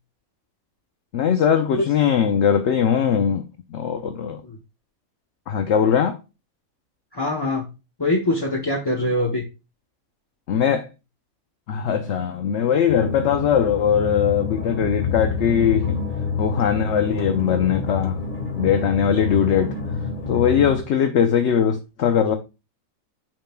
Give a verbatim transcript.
नहीं सर, कुछ नहीं, घर पे ही हूँ। और हाँ, क्या बोल रहे हैं आप? हाँ हाँ, वही पूछा था क्या कर रहे हो अभी। मैं अच्छा, मैं वही घर पे था सर। और अभी क्या, क्रेडिट कार्ड की वो आने वाली है भरने का, डेट आने वाली, ड्यू डेट। तो वही है, उसके लिए पैसे की व्यवस्था कर रहा।